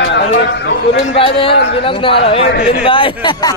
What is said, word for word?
Turun ba na? Bilang na. Turun ba?